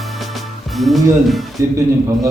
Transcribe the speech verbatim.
유은현 대표님 반갑습니다.